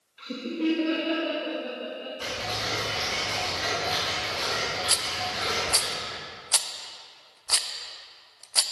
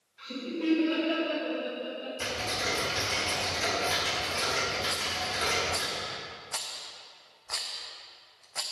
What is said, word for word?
(no speech)